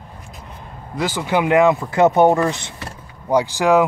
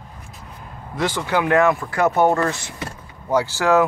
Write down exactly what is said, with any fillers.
This will come down for cup holders like so.